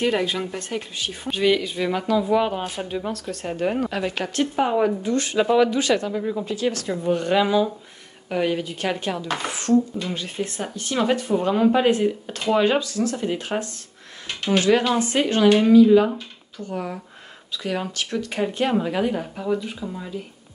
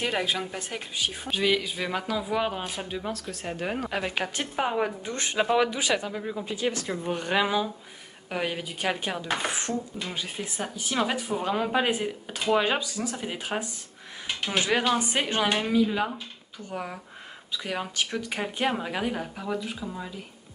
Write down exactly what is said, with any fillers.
là que je viens de passer avec le chiffon. Je vais, je vais maintenant voir dans la salle de bain ce que ça donne. Avec la petite paroi de douche. La paroi de douche ça va être un peu plus compliqué parce que vraiment il euh, y avait du calcaire de fou. Donc j'ai fait ça ici. Mais en fait il faut vraiment pas laisser trop agir parce que sinon ça fait des traces. Donc je vais rincer. J'en ai même mis là pour, euh, parce qu'il y avait un petit peu de calcaire. Mais regardez la paroi de douche comment elle est.